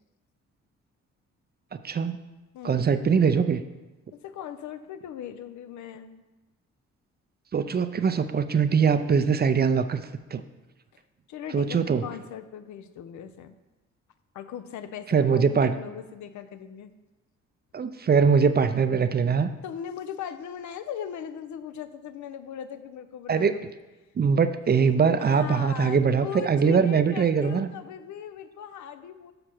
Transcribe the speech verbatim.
अच्छा, हम्म। कॉन्सर्ट पे नहीं भेजोगे? उसे कॉन्सर्ट पे क्यों भेजूंगी मैं? सोचो, आपके पास अपॉर्चुनिटी है, आप बिजनेस आइडिया अनलॉक कर सकते हो। चलो ठीक है, सोचो मैं तो। कॉन्सर्ट पे भेज दूंगी उसे। और खूब सारे पैसे फिर मुझे कमाऊंगी, सब पार्ट लोग उसे देखा करेंगे। फिर मुझे पार्टनर में रख लेना। तुमने मुझे पार्टनर बनाया था जब मैंने तुमसे पूछा था, तब मैंने बोला था कि मेरे को बना अरे, लो। बट एक बार आप हाथ हाँ, आगे बढ़ाओ, फिर कुछ अगली भी बार मैं नहीं भी ट्राई कहती करूंगा हूँ, ना। कभी भी मेरे को हाँ नहीं बोल।